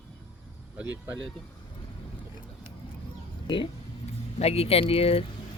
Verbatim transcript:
Bagi kepala tu. Okey. Bagikan dia